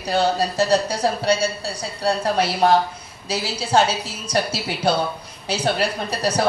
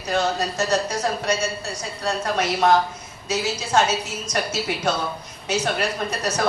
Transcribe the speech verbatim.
नंतर दत्त संप्रदाय क्षेत्रांचा महिमा, देवींचे साडेतीन शक्तिपीठ हे सगळंच म्हणतात तसं